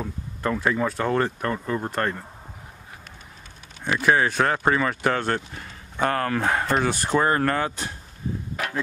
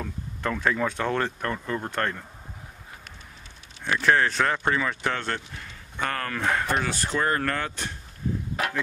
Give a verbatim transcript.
Don't take much to hold it. Don't over tighten it. Okay, so that pretty much does it. Um, there's a square nut.